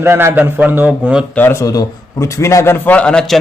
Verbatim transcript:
ચંદ્રના ઘનફળનો ગુણોત્તર શોધો. પૃથ્વીના ઘનફળ અને